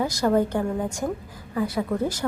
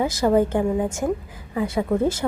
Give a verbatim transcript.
সবাই কেমন আছেন? আশা করি